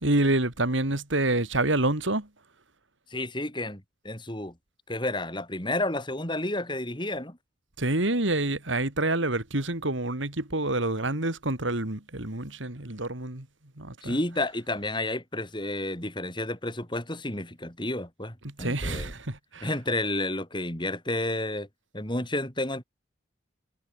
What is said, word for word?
Y también este Xavi Alonso. Sí, sí, que en, en su, ¿qué era? La primera o la segunda liga que dirigía, ¿no? Sí, y ahí, ahí trae a Leverkusen como un equipo de los grandes contra el, el München, el Dortmund. No, hasta... Sí, ta- y también ahí hay pres- eh, diferencias de presupuesto significativas, pues, Sí. entre, entre el- lo que invierte el München, tengo